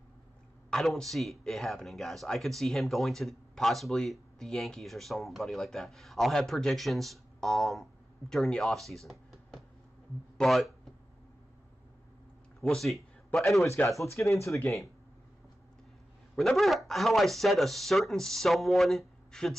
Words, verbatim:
I don't see it happening, guys. I could see him going to possibly the Yankees or somebody like that. I'll have predictions um, during the offseason. But we'll see. But anyways, guys, let's get into the game. Remember how I said a certain someone should